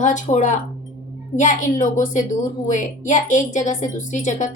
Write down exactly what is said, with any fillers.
छोड़ा या इन लोगों से दूर हुए या एक जगह से दूसरी जगह